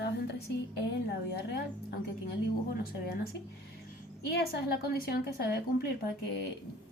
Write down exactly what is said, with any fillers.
entre sí en la vida real, aunque aquí en el dibujo no se vean así. Y esa es la condición que se debe cumplir para que